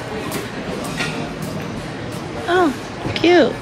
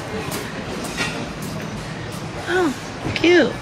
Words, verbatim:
Oh, cute.